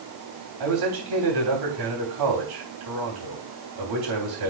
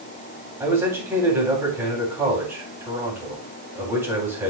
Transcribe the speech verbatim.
I was educated at Upper Canada College, Toronto, of which I was head